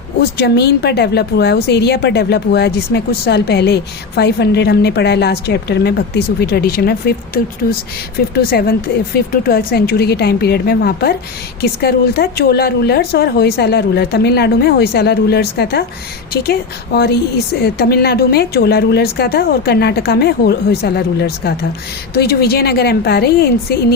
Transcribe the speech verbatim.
उस ज़मीन पर डेवलप हुआ है, उस एरिया पर डेवलप हुआ है जिसमें कुछ साल पहले पाँच सौ हमने पढ़ा है लास्ट चैप्टर में भक्ति सूफी ट्रेडिशन में, fifth to fifth to seventh fifth to twelfth century के टाइम पीरियड में वहाँ पर किसका रूल था? चोला रूलर्स और होयसाला रूलर। तमिलनाडु में होयसाला रूलर्स का था, ठीक है, और इस तमिलनाडु में चोला रूलर्स का था और कर्नाटका में होयसाला रूलर्स का था। तो ये जो विजयनगर एम्पायर है ये इनसे